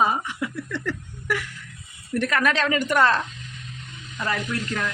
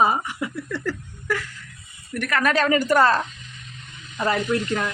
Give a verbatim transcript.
നിന്റെ കണ്ണാടി അവനെടുത്തടാ. അതായത് പോയിരിക്കണേ.